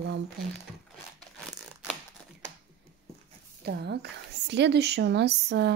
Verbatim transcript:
лампу. Так, следующее у нас